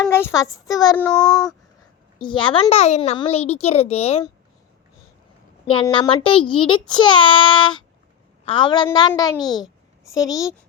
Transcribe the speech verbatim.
Guys first வரணும். எவன்டா அது நம்மளை இடிக்கிறது? என்னை மட்டும் இடிச்ச அவ்வளோந்தான்டா நீ. சரி